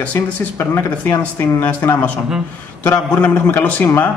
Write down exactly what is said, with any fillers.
σύνδεσης περνάει κατευθείαν στην, στην Amazon. Mm-hmm. Τώρα μπορεί να μην έχουμε καλό σήμα,